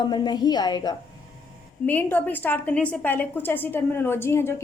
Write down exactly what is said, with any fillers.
अमल में ही आएगा। Main topic start करने से पहले कुछ ऐसी टर्मिनोलॉजी हैं जो